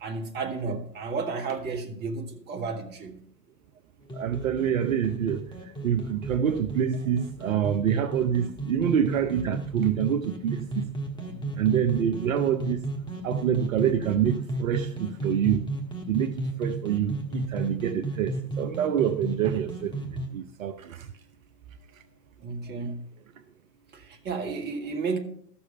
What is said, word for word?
and it's adding up. And what I have there should be able to cover the trip. I'm telling you, I think it's good. You can you can go to places. Um, they have all this. Even though you can't eat at home, you can go to places, and then they, they have all this outlet you can- where they can make fresh food for you. They make it fresh for you, eat and you get the taste. It's another way of enjoying yourself in the East Southeast. Okay. Yeah, it, it, it make